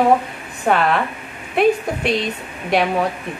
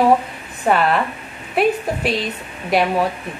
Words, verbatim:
sa face-to-face demo